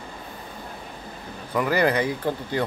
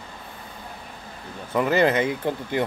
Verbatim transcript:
Sonríe ahí con tu tío.